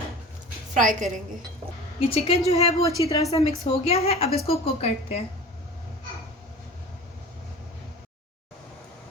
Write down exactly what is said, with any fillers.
Fry करेंगे। ये chicken जो है वो अच्छी तरह से मिक्स हो गया है, अब इसको कुक करते हैं।